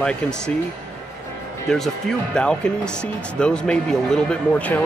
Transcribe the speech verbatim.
I can see there's a few balcony seats. Those may be a little bit more challenging.